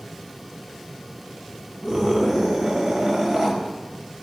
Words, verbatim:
(no speech)